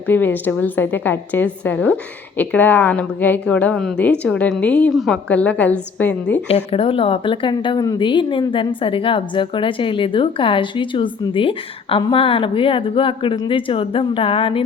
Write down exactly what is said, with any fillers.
Vegetables అయితే cut చేస్తారు. ఇక్కడ ఆనపకాయ కూడా ఉంది చూడండి, మొక్కల్లో కలిసిపోయింది. ఎక్కడో లోపల కంట ఉంది, నేను దాన్ని సరిగా అబ్జర్వ్ కూడా చేయలేదు. కాశ్వి చూసింది, అమ్మ ఆనపకాయ అదిగో అక్కడ ఉంది చూద్దాం రా అని